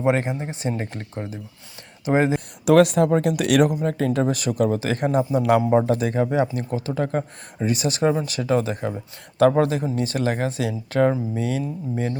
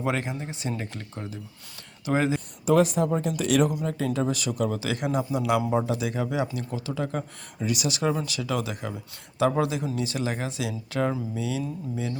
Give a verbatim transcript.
পরে এখান থেকে সেন্ডে ক্লিক করে দেবো। তো তো গাইস তারপর কিন্তু এরকম একটা ইন্টারফেস শো করবে। তো এখানে আপনার নাম্বারটা দেখাবে, আপনি কত টাকা রিচার্জ করবেন সেটাও দেখাবে। তারপর দেখুন নিচে লেখা আছে এন্টার মেইন মেনু